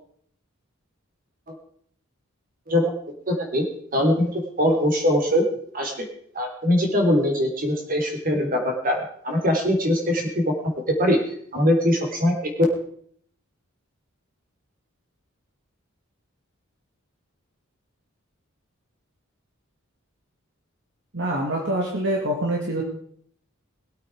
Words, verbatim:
যখন দেখতে থাকি তাহলে কিন্তু ফল অবশ্যই অবশ্যই আসবে। আর তুমি যেটা বললে যে চিরস্থায়ী সুখের ব্যাপারটা, আমি কি আসলে চিরস্থায়ী সুখী কখনো হতে পারি? আমাদের কি সবসময় একই না, আমরা তো আসলে কখনোই চির